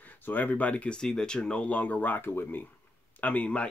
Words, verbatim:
so everybody can see that you're no longer rocking with me. I mean, my